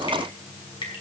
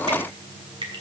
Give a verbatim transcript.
(no speech)